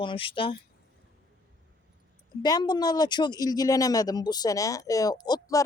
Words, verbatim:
sonuçta. Ben bunlarla çok ilgilenemedim bu sene. E, otlar